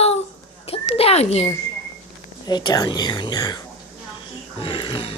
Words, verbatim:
Oh, come down here. Get down here now.